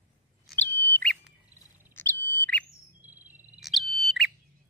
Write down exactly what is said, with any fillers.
(no speech)